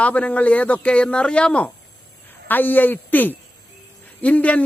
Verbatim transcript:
സ്ഥാപനങ്ങൾ ഏതൊക്കെ എന്നറിയാമോ? I I T, Indian